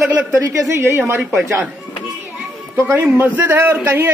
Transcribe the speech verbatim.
अलग अलग तरीके से, यही हमारी पहचान है। तो कहीं मस्जिद है और कहीं